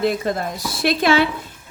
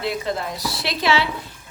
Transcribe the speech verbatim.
kadar şeker.